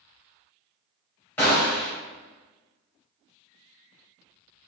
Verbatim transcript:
(no speech)